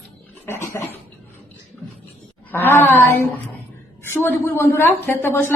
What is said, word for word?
High শুভ দুপুর বন্ধুরা, খেতে বসলাম।